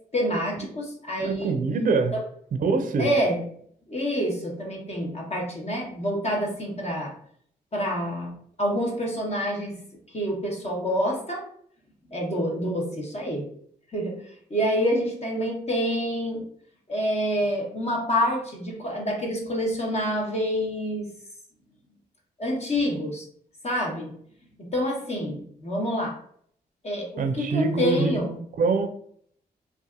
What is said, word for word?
temáticos, A aí comida? tam Doce? é, isso, também tem a parte, né, voltada, assim, pra pra alguns personagens que o pessoal gosta. É do doce, isso aí. E aí a gente também tem, eh, uma parte de co daqueles colecionáveis antigos, sabe. Então, assim, vamos lá, eh, o que que eu Antigos de tenho qual